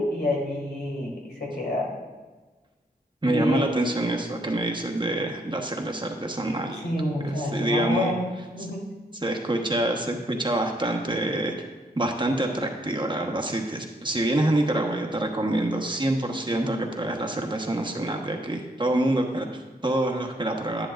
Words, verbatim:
y allí se queda. Me llama la atención eso que me dices de la cerveza artesanal. Sí, Es, digamos, muchachos. se escucha, se escucha bastante, bastante atractivo, la verdad. Si, te- si vienes a Nicaragua, yo te recomiendo cien por ciento que pruebes la cerveza nacional de aquí. Todo el mundo, todos los que la prueban